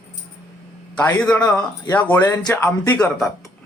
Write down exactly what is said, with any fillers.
काही जण या गोळ्यांची आमटी करतात.